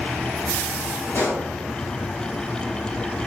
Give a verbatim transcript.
(no speech)